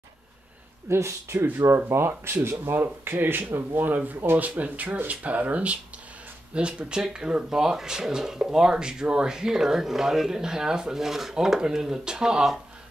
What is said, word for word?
This two-drawer box is a modification of one of Lois Ventura's patterns. This particular box has a large drawer here divided in half and then open in the top